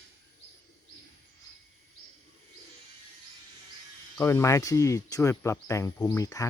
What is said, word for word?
ก็เป็นไม้ที่ช่วยปรับแต่งภูมิทัศน์